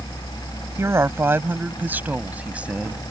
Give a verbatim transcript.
"Here are five hundred pistoles," he said.